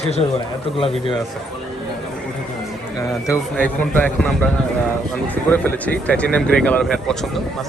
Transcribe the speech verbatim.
শেষ হয়ে যাবে এতগুলো ভিডিও আছে। তো এই ফোনটা এখন আমরা আনবক্সিং করে ফেলেছি, টাইটানিয়াম গ্রে কালার ভাইয়ের পছন্দ।